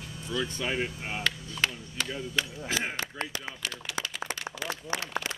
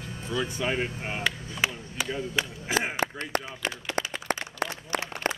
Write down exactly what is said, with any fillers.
We're excited. Uh, just wanted, you guys have done a great job here.